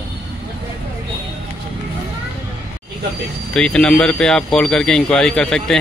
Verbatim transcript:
तो इस नंबर पे आप कॉल करके इंक्वायरी कर सकते हैं।